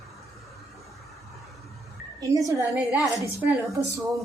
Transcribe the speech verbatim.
என்ன சொல்கிறாங்கன்னா இதில் அரை டீஸ்பூன் அளவுக்கு சோம்பு,